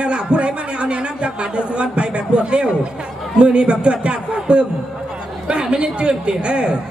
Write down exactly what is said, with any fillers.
หลักผู้ใดมาเนี่ยเอาเนี่ยน้ำจากบาทเดือดซ้อนไปแบบรวดเร็วมือนี้แบบจวดจัดปึ้มไปหันไม่ยังจืดเตี๋ยเออ